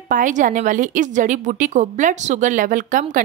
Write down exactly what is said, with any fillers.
पाई जाने वाली इस जड़ी बूटी को ब्लड शुगर लेवल कम करने